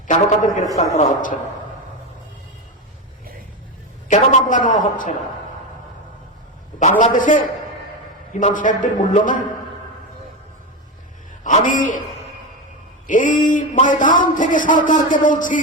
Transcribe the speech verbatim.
কেন তাদের গ্রেফতার করা হচ্ছে না? কেন মামলা নেওয়া হচ্ছে না? বাংলাদেশে ইমাম সাহেবদের মূল্য নাই? আমি এই ময়দান থেকে সরকারকে বলছি,